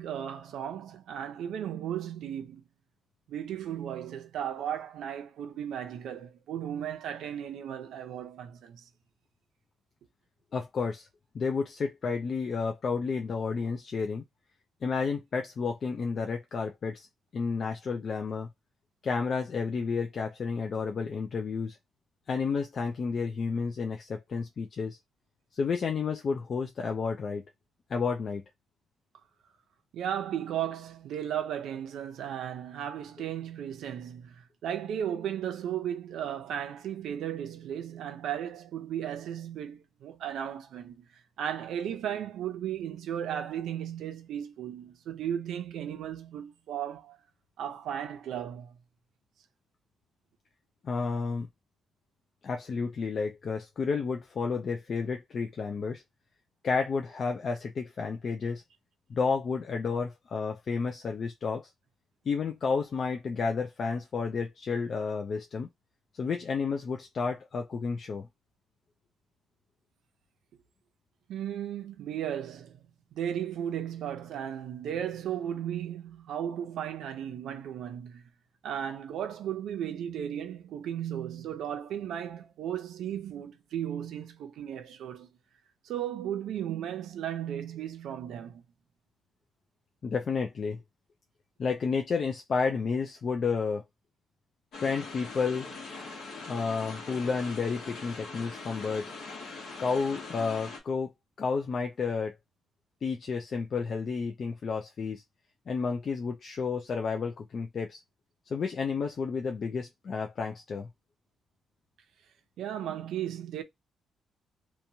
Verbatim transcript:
uh, songs and even whose deep, beautiful voices. The award night would be magical. Would women attend annual award functions? Of course, they would sit proudly, uh, proudly in the audience cheering. Imagine pets walking in the red carpets in natural glamour, cameras everywhere capturing adorable interviews, animals thanking their humans in acceptance speeches. So, which animals would host the award right? Award night? Yeah, peacocks, they love attentions and have a strange presence. Like they open the show with uh, fancy feather displays, and parrots would be assist with announcement, and elephant would be ensure everything stays peaceful. So, do you think animals would form a fan club? Um, Absolutely. Like uh, squirrel would follow their favorite tree climbers, cat would have aesthetic fan pages, dog would adore uh, famous service dogs, even cows might gather fans for their chilled uh, wisdom. So, which animals would start a cooking show? Hmm, bears. Dairy food experts, and their show would be how to find honey one to one. And gods would be vegetarian cooking shows. So dolphin might host seafood free oceans cooking episodes. So would be humans learn recipes from them. Definitely. Like nature inspired meals would uh, trend people uh, who learn berry picking techniques from birds. Cow, uh, crow, cows might uh, teach uh, simple healthy eating philosophies, and monkeys would show survival cooking tips. So, which animals would be the biggest uh, prankster? Yeah, monkeys they